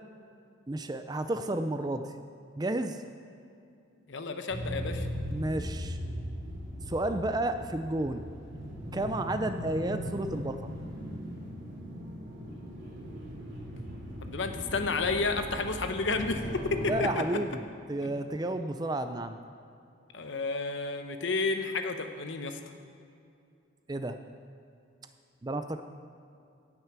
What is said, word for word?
مش هتخسر المره دي. جاهز؟ يلا يا باشا ابدا يا باشا. ماشي. سؤال بقى في الجون، كم عدد ايات سوره البقره؟ طب بقى انت تستنى عليا افتح المصحف اللي جنبي. لا يا حبيبي تجاوب بسرعه يا ابن عم. آه مئتين حاجه وثمانين يا اسطى. ايه ده؟ ده انا افتكر